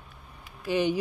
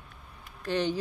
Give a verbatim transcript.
que